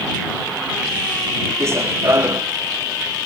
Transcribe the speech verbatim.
Bisa, tahan.